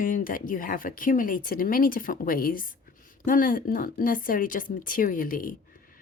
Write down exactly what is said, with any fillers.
that you have accumulated in many different ways, not, not necessarily just materially,